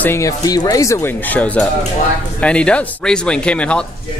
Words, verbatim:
seeing if the Razorwing shows up. And he does. Razorwing came in hot.